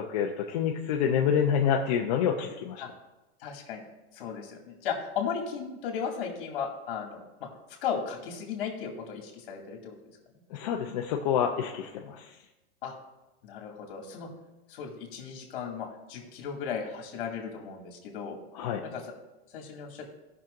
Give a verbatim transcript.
くやると筋肉痛で眠れないなっていうのには気づきました。あ、確かにそうですよね。じゃあ、あまり筋トレは最近は、あの、まあ、負荷をかけすぎないっていうことを意識されてるってことですかね。そうですね、そこは意識してます。あ、なるほど。その、そうです。いち、にじかん、まあ、じゅっキロぐらい走られると思うんですけど、はい。なんかさ、最初におっしゃっ